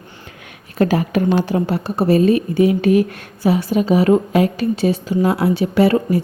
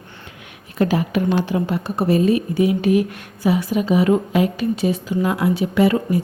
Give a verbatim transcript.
ఇక డాక్టర్ మాత్రం పక్కకు వెళ్ళి, ఇదేంటి సహస్ర గారు యాక్టింగ్ చేస్తున్నా అని చెప్పారు.